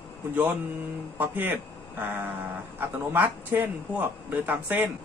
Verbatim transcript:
หุ่นยนต์ประเภทอัตโนมัติเช่นพวกเดินตามเส้น